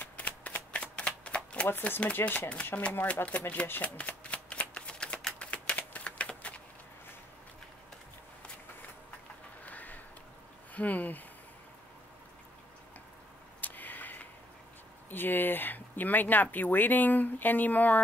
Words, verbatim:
What's this Magician? Show me more about the Magician. Hmm. You, you might not be waiting anymore.